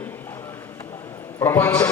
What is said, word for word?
ప్రపంచ